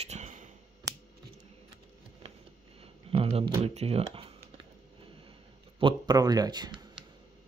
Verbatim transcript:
Надо будет ее подправлять.